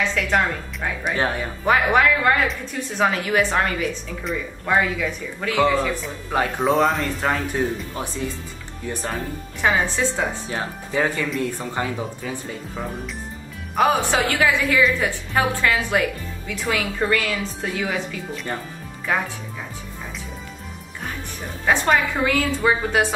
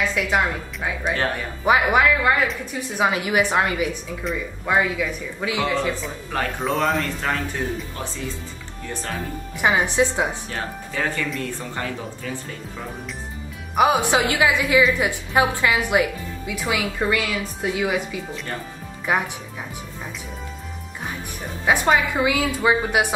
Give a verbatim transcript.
United States Army, right? Right. Yeah, yeah. Why, why, are, why are Katusas on a U S Army base in Korea? Why are you guys here? What are you guys here for? Like, Law Army is trying to assist U S Army. Trying to assist us. Yeah. There can be some kind of translate problems. Oh, so you guys are here to help translate between Koreans to U S people. Yeah. Gotcha, gotcha, gotcha, gotcha. That's why Koreans work with us